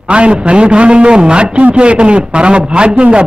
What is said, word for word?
ఆయన సన్నిధానంలో నాట్యం చేయటమే పరమ భాగ్యంగా